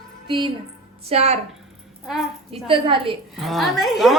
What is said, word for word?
तीन चार इथं झाले.